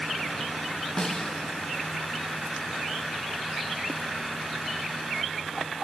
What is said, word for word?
(no speech)